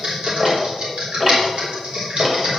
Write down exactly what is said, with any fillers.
(no speech)